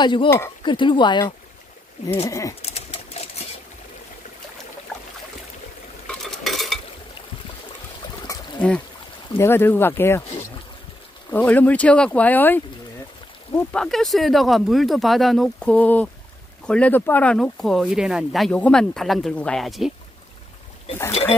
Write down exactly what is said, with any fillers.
가지고 그걸 들고 와요. 예. 예. 내가 들고 갈게요. 어, 얼른 물 채워 갖고 와요. 예. 뭐 바켓스에다가 물도 받아 놓고 걸레도 빨아 놓고 이래는 나 요거만 달랑 들고 가야지.